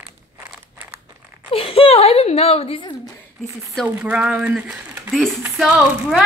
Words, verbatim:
I don't know. This is this is so brown. This is so brown.